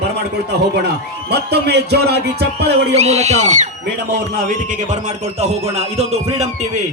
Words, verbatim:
ಬರಮಾಡ್ಕೊಳ್ತಾ ಹೋಗೋಣ. ಮತ್ತೊಮ್ಮೆ ಜೋರಾಗಿ ಚಪ್ಪಳೆ ಹೊಡೆಯುವ ಮೂಲಕ ಮೇಡಮ್ ಅವ್ರನ್ನ ವೇದಿಕೆಗೆ ಬರಮಾಡ್ಕೊಳ್ತಾ ಹೋಗೋಣ. ಇದೊಂದು ಫ್ರೀಡಂ ಟಿವಿ.